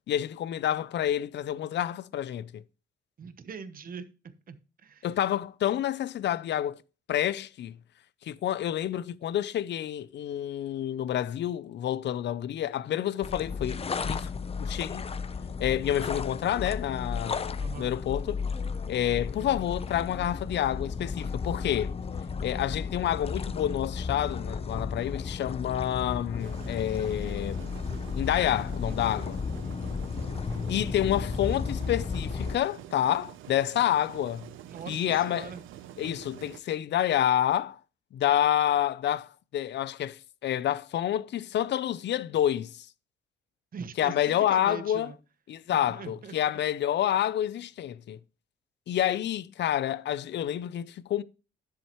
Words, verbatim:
E a gente encomendava pra ele trazer algumas garrafas pra gente. Entendi. Eu tava tão necessidade de água que preste que quan- eu lembro que quando eu cheguei em- no Brasil, voltando da Hungria, a primeira coisa que eu falei foi: che- é, minha mãe foi me encontrar, né, na, no Aham. aeroporto. É, por favor, traga uma garrafa de água específica. Por quê? É, a gente tem uma água muito boa no nosso estado, na- lá na Paraíba, que se chama é, Indaiá, o nome da água. E tem uma fonte específica, tá? Dessa água. Que Nossa é a. me- senhora. Isso, tem que ser Indaiá da, da, de- acho que é, é da fonte Santa Luzia dois, Tem que que é a melhor especificamente, né? água, exato, que é a melhor água existente. E aí, cara, a gen- eu lembro que a gente ficou